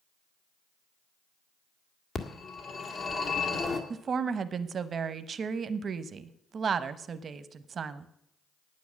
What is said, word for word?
The former had been so very cheery and breezy, the latter so dazed and silent.